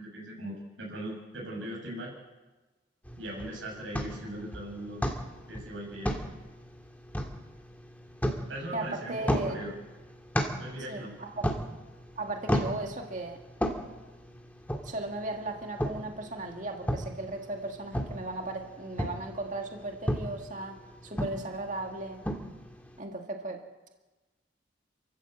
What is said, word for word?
Yo qué sé, como de pronto, de pronto yo estoy mal y hago un desastre ahí diciendo que todo el mundo piensa igual que yo. Eso me parece aparte, muy aburrido. No diría sí, que no. Aparte, aparte que luego eso, que solo me voy a relacionar con una persona al día, porque sé que el resto de personas que me van a, me van a encontrar súper tediosa, súper desagradable. Entonces, pues,